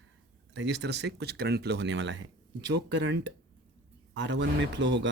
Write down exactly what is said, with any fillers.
Register से कुछ current flow होने वाला है। जो करंट आर वन में फ्लो होगा